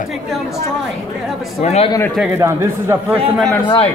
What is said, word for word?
Take down the sign. You can't have a sign. We're not going to take it down. This is a First Amendment right.